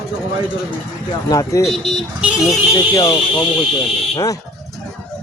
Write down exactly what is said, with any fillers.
নাতি মুখ দেখে কম হইতে হ্যাঁ